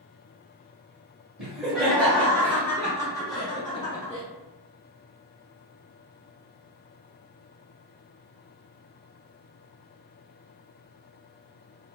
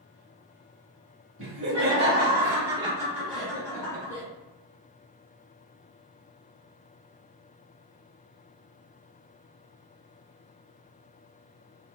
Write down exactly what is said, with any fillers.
(no speech)